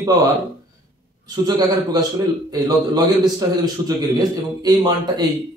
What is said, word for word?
পাওয়ার সূচক আকারে প্রকাশ করে এই লগের বেসটা হয়ে যাবে সূচকের বেস এবং এই মানটা এই